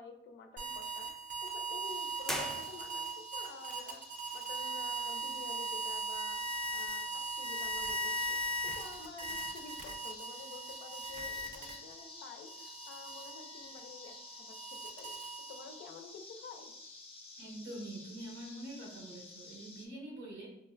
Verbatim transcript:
একটু মাটন কষা, এই মাটন কষা আর মাটন বিরিয়ানি যেটা বা কাচ্চি যেটা আমরা বলতে এটা আমার খুবই পছন্দ। মানে বলতে পারো যে এটা যদি আমি পাই মনে হয় তিনবারই এক খাবার খেতে পারি। তোমারও কি এমন কিছু হয়? একদমই, তুমি আমার মনের কথা বলেছো। এই বিরিয়ানি বললে